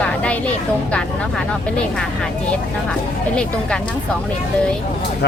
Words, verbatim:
ได้เลขตรงกันเนาะค่ะเนาะเป็นเลขหาหาเจ็ดเนาะค่ะเป็นเลขตรงกันทั้งสองเลขเลย